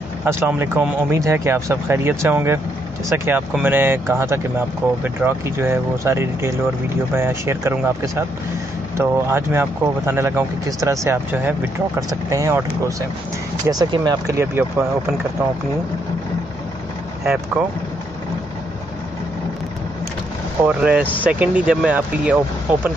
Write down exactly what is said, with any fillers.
अस्सलाम वालेकुम। उम्मीद है कि आप सब खैरियत से होंगे। जैसा कि आपको मैंने कहा था कि मैं आपको विड्रॉ की जो है वो सारी डिटेल और वीडियो मैं शेयर करूंगा आपके साथ, तो आज मैं आपको बताने लगा हूँ कि किस तरह से आप जो है विड्रॉ कर सकते हैं ऑर्डर फ्लो से। जैसा कि मैं आपके लिए अभी ओपन करता हूँ अपनी ऐप को, और सेकेंडली जब मैं आपके लिए ओपन